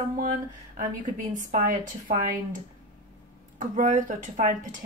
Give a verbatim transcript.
someone. Um, you could be inspired to find growth or to find potential